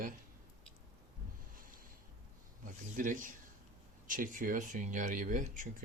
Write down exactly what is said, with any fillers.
Bakın direkt çekiyor sünger gibi. Çünkü